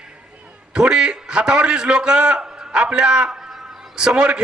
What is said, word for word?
थोडी हातावरलीच लोक आपल्या समोर